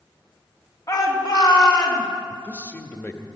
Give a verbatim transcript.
Advance! This seemed to make